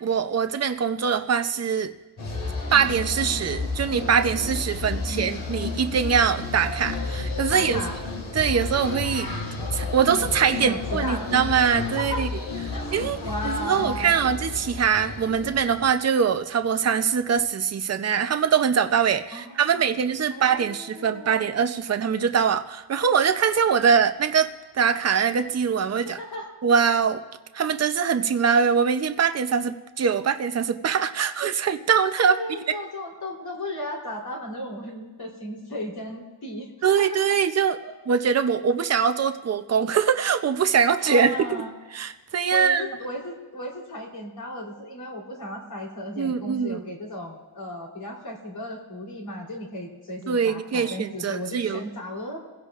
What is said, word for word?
我我这边工作的话是八点四十，就你八点四十分前你一定要打卡。可是有对有时候我会，我都是踩点过，你知道吗？对。因为有时候我看哦，就其他我们这边的话就有差不多三四个实习生啊，他们都很早到诶，他们每天就是八点十分、八点二十分他们就到了，然后我就看一下我的那个打卡的那个记录啊，我就讲，哇哦，他们真是很勤劳诶，我每天八点三十九、八点三十八我才到那边。这种都都不需要找到，反正我们的薪水这样低。对对，就我觉得我我不想要做国工，我不想要卷。这样，我也是，我也是踩点到的，只是因为我不想要塞车，而且公司有给这种、嗯嗯、呃比较 flexible 的福利嘛，就你可以随时对，你可以选择自由。